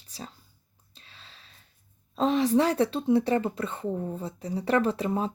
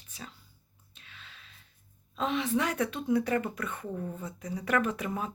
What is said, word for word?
А, знаєте, тут не треба приховувати, не треба тримати